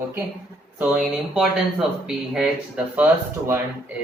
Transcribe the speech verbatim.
Okay, so in importance of pH, the first one is